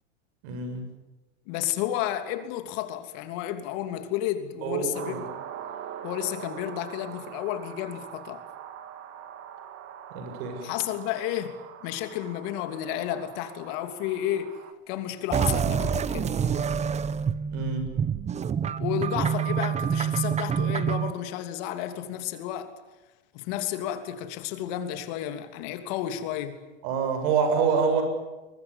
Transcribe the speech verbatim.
امم. بس هو ابنه اتخطف، يعني هو ابنه اول ما اتولد وهو لسه اوه. بيرضع، هو لسه كان بيرضع كده، ابنه في الاول جه جه ابنه اتخطف. اوكي. حصل بقى ايه مشاكل ما بينه وبين العيله بقى بتاعته بقى، وفي ايه كم مشكله حصلت ما بينهم كده. امم. وجعفر ايه بقى كانت الشخصيه بتاعته ايه، اللي هو برضه مش عايز يزعل عيلته في نفس الوقت، وفي نفس الوقت كانت شخصيته جامده شويه، يعني ايه قوي شويه. اه، هو هو هو